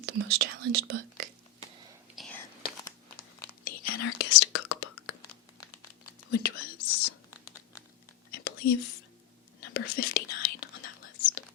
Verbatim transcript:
the Most Challenged Book, and the Anarchist Cookbook, which was, I believe, number fifty-nine on that list.